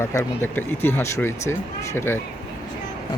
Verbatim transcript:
ঢাকার মধ্যে একটা ইতিহাস রয়েছে, সেটা